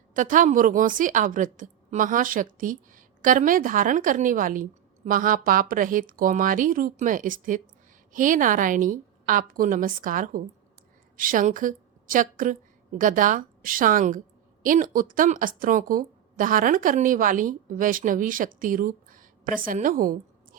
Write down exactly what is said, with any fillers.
तथा मुर्गों से आवृत महाशक्ति, कर में धारण करने वाली, महापाप रहित कौमारी रूप में स्थित हे नारायणी, आपको नमस्कार हो। शंख, चक्र, गदा, शांग इन उत्तम अस्त्रों को धारण करने वाली वैष्णवी शक्ति रूप प्रसन्न हो।